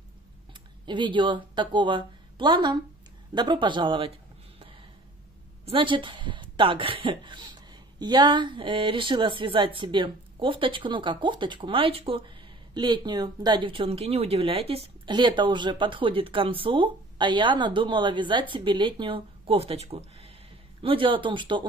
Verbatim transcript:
видео такого плана, добро пожаловать. Значит, так, я решила связать себе кофточку, ну как кофточку, маечку летнюю. Да, девчонки, не удивляйтесь, лето уже подходит к концу, а я надумала вязать себе летнюю кофточку. Но дело в том, что